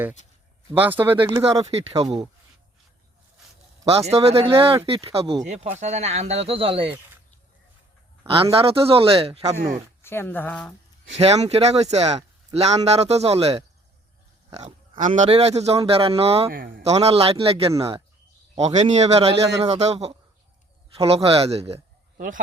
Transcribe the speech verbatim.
বাস্তবে দেখলে তো আরো ফিট খাবো, বাস্তবে দেখলে আর ফিট খাবো। যে ফসা জানে আন্ধারও তো জ্বলে, আন্ধারও তো জ্বলে। শাবনুর শ্যাম দা শ্যাম কেডা কইছা বলে আন্ধারও তো জ্বলে। আন্ধারে রাইতে যখন বেড়ানো তখন আর লাইট লাগবে না, ওকে নিয়ে বেড়াইলে আছে না তাতে সলক হয়ে যাবে।